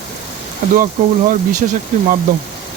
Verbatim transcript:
দোয়া কবুল হওয়ার বিশেষ একটি মাধ্যম।